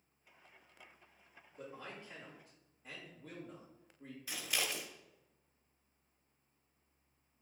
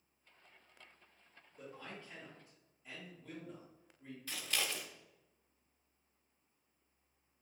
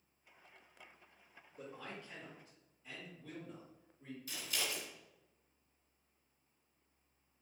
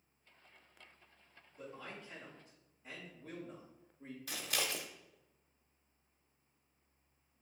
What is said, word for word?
But I cannot and will not read